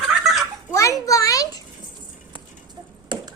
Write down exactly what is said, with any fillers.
one point